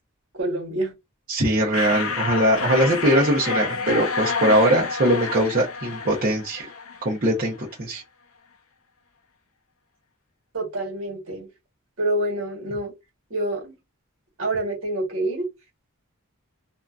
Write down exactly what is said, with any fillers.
Colombia. Sí, real. Ojalá, ojalá se pudiera solucionar, pero pues por ahora solo me causa impotencia, completa impotencia. Totalmente. Pero bueno, no, yo ahora me tengo que ir.